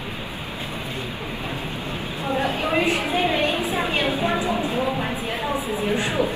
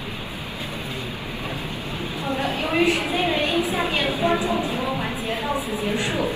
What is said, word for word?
好的，由于时间原因，下面观众提问环节到此结束。